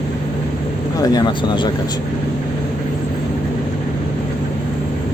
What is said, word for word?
ale nie ma co narzekać.